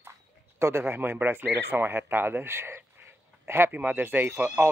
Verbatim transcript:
Todas as mães brasileiras são arretadas. Happy Mother's Day for all